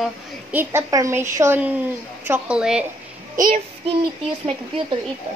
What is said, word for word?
eat a permission chocolate. If you need to use my computer, eat